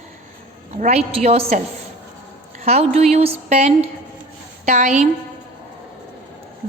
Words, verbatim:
Write yourself. How do you spend time